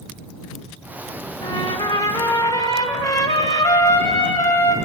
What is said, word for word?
(no speech)